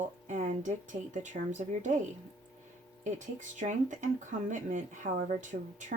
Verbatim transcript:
and dictate the terms of your day. It takes strength and commitment, however, to turn